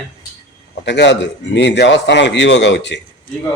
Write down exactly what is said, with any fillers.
అట్ట కాదు, మీ దేవస్థానాలకు ఈవోగా వచ్చాయి.